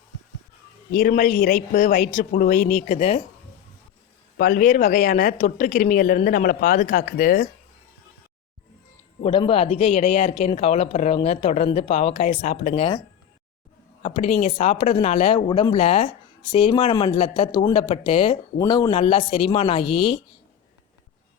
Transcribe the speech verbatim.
இருமல், இரைப்பு, வயிற்றுப்புழுவை நீக்குது. பல்வேறு வகையான தொற்று கிருமிகள்லேருந்து நம்மளை பாதுகாக்குது. உடம்பு அதிக எடையாக இருக்கேன்னு கவலைப்படுறவங்க தொடர்ந்து பாவக்காயை சாப்பிடுங்க. அப்படி நீங்கள் சாப்பிட்றதுனால உடம்பில் செரிமான மண்டலத்தை தூண்டப்பட்டு உணவு நல்லா செரிமானம் ஆகி